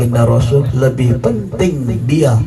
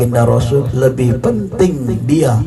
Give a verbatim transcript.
Rasul lebih penting dia